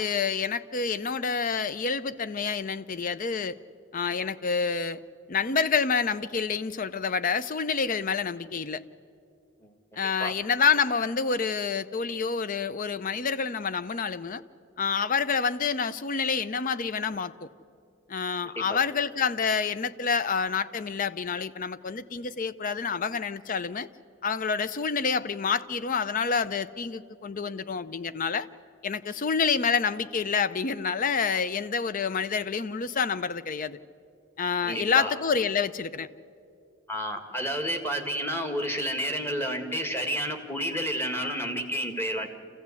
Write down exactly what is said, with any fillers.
எனக்கு என்னோட இயல்பு தன்மையா என்னன்னு தெரியாது. அ எனக்கு நண்பர்கள் மேல நம்பிக்கை இல்லைன்னு சொல்றத விட, சூழ்நிலைகள் மேல நம்பிக்கை இல்ல. ம். அ கண்டிப்பா. என்னதான் நம்ம வந்து ஒரு தோழியோ, ஒரு ஒரு மனிதர்கள நம்ம நம்புனாலுமு, அ அவர்கள வந்து நான் சூழ்நிலை என்ன மாதிரி வேணா மாத்தும். அ கண்டிப்பாங்க. அவர்களுக்கு அந்த எண்ணத்துல அ நாட்டம் இல்ல அப்டின்னாலும், இப்ப நமக்கு வந்து தீங்கு செய்யக்கூடாதுன்னு அவங்க நெனச்சாலுமே, அவங்களோட சூழ்நிலைய அப்படி மாத்திரும். அதனால அது தீங்குக்கு கொண்டு வந்துரும் அப்படிங்கிறனால, எனக்கு சூழ்நிலை மேல நம்பிக்கை இல்ல அப்படிங்கிறனால, எந்த ஒரு மனிதர்களையும் முழுசா நம்புறது கிடையாது. அ கண்டிப்பா. எல்லாத்துக்கும் ஒரு எல்லை வச்சிருக்கிறேன். ஆ அதாவது பார்த்தீங்கன்னா, ஒரு சில நேரங்கள்ல வந்துட்டு சரியான புரிதல் இல்லனாலும் நம்பிக்கையின் பெயர் வந்து